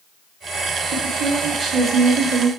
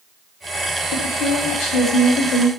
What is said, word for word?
Porque,